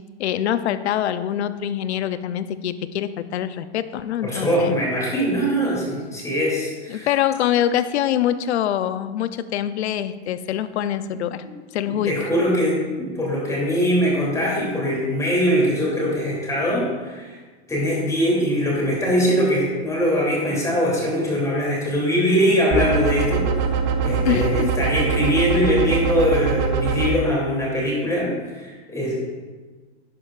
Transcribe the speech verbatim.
eh, no ha faltado algún otro ingeniero que también se qui te quiere faltar el respeto, ¿no? Por favor, Entonces me imagino, no, no, si si es pero con educación y mucho mucho temple, este, se los pone en su lugar, se los Te ubica. juro que, por lo que a mí me contás y por el medio en el que yo creo que has estado, tenés die y lo que me estás diciendo que no lo había pensado, hacía mucho que no hablas de esto. Yo viví hablando de esto, este, estaría escribiendo y vendiendo, eh, mis libros a una película. Eh